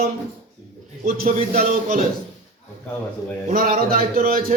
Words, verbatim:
উচ্চ বিদ্যালয় ও কলেজ ওনার আরো দায়িত্ব রয়েছে।